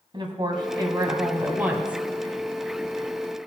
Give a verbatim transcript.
And of course, they weren't home at once.